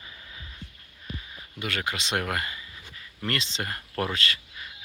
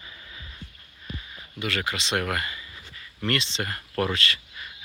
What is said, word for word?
Дуже красиве місце поруч